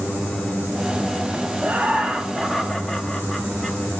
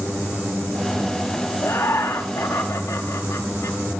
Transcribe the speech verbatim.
(no speech)